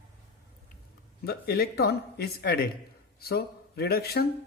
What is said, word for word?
the electron is added. So reduction